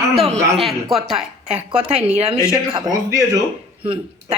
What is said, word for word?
একদম এক কথায় এক কথায় নিরামিষের খাবার দিয়েছো হুম